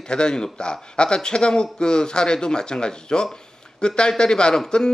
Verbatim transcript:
대단히 높다. 아까 최강욱 그 사례도 마찬가지죠. 그 딸딸이 발언 끝